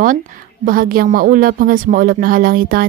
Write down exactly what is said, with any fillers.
bahagyang maulap hanggang sa maulap na halangitan.